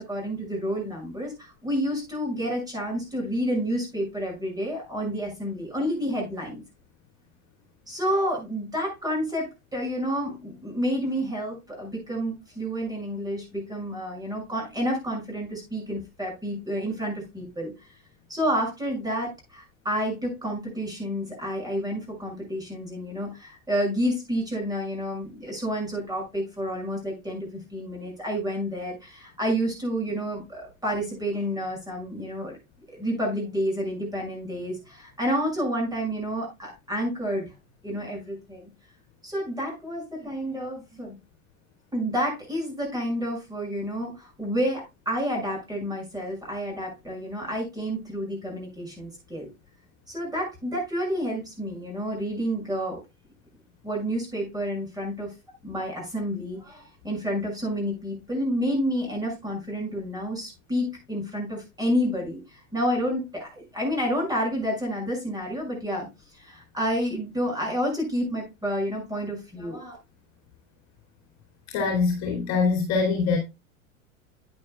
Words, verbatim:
according to the roll numbers, we used to get a chance to read a newspaper every day on the assembly, only the headlines. So that concept, uh, you know, made me help uh, become fluent in English, become, uh, you know, con- enough confident to speak in, fa- peop- uh, in front of people. So after that, I took competitions. I, I went for competitions and, you know, uh, give speech on, uh, you know, so and so topic for almost like ten to fifteen minutes. I went there. I used to, you know, participate in uh, some, you know, Republic Days and Independent Days. And I also one time, you know, uh, anchored, you know, everything. So that was the kind of that is the kind of uh, you know way I adapted myself. I adapt uh, you know I came through the communication skill. So that that really helps me, you know reading uh, what newspaper in front of my assembly, in front of so many people, made me enough confident to now speak in front of anybody. Now I don't, I mean, I don't argue that's another scenario, but yeah, I do I also keep my uh, you know point of view. That is great. That is very well.